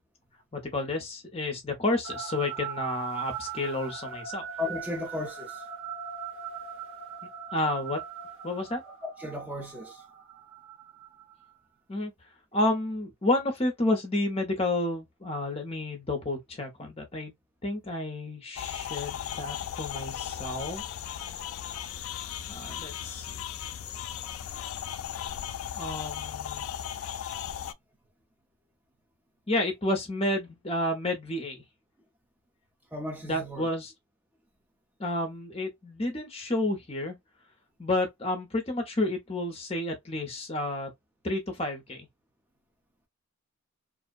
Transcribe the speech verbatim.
what you call this is the courses, so I can uh, upscale also myself. How much are the courses? Uh, what what was that? How much are the courses? Mhm. Um, one of it was the medical. Uh, let me double check on that. I think I shared that to myself. Uh, let's see. Um, yeah, it was med uh, med V A. How much is it That for? was um. It didn't show here, but I'm pretty much sure it will say at least uh three to five k.